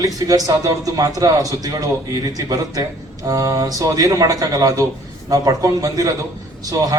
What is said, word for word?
Public figures ಆದವ್ರದ್ದು ಮಾತ್ರ ಸುದ್ದಿಗಳು ಈ ರೀತಿ ಬರುತ್ತೆ. ಸೊ ಅದೇನು ಮಾಡೋಕ್ಕಾಗಲ್ಲ, ಅದು ನಾವು ಪಡ್ಕೊಂಡು ಬಂದಿರೋದು. ಸೊ